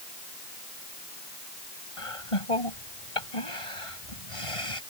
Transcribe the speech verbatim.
(no speech)